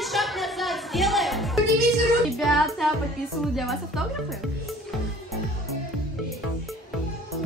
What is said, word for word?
Шаг назад сделаем. Поднимите руки. Ребята, подписываю для вас автографы.